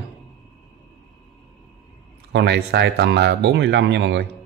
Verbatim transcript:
Con này size tầm bốn mươi lăm nha mọi người.